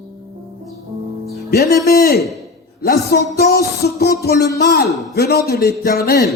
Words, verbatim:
Bien-aimés, la sentence contre le mal venant de l'Éternel